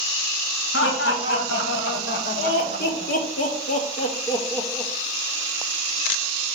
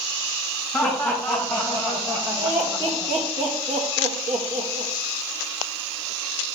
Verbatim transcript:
(no speech)